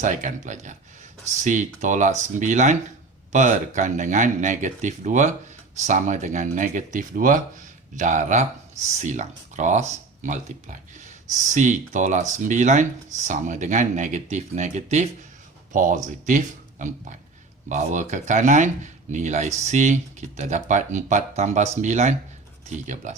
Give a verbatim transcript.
Saya akan pelajar. C tolak sembilan perkan dengan negatif dua sama dengan negatif dua darab silang. Cross multiply. C tolak sembilan sama dengan negatif-negatif positif empat. Bawa ke kanan, nilai C kita dapat empat tambah sembilan, tiga belas.